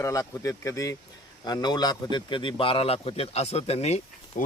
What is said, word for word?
लाख होते, कधी नऊ लाख होते, कधी बारा लाख होते, असं त्यांनी